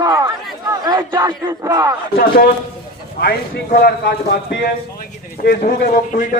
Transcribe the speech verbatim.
আইন শৃঙ্খলার কাজ বাদ দিয়ে ফেসবুক এবং টুইটার